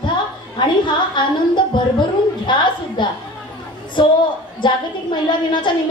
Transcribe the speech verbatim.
आणि हा आनंद भरभरून घ्या सुद्धा. सो जागतिक महिला दिनाच्या